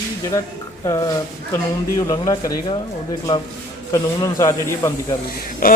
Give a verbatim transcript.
ਜਿਹੜਾ ਕਾਨੂੰਨ ਦੀ ਉਲੰਘਣਾ ਕਰੇਗਾ ਉਹਦੇ ਖਿਲਾਫ ਕਾਨੂੰਨ ਅਨੁਸਾਰ ਜਿਹੜੀ ਬੰਦੀ ਕਰ ਰਹੀ ਹੈ।